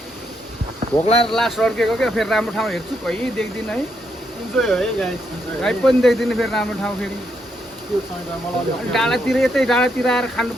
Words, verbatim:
भोक लागेर लास्ट अड्केको क्या फेरि राम्रो ठाउँ हेर्छु कहीँ देख्दिनँ है गाई पनि देख्दिनँ फेरि राम्रो ठाउँ फेरि डाँडातिर यतै डाँडातिर आएर खानु